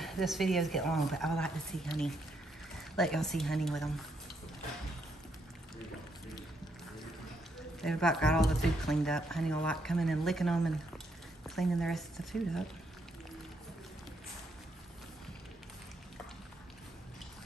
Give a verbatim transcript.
This videos get long, but I would like to see Honey. Let y'all see Honey with them. They've about got all the food cleaned up. Honey will like coming and licking them and cleaning the rest of the food up.